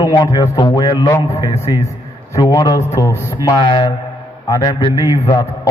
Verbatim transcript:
don't want us to wear long faces. She wants us to smile and then believe that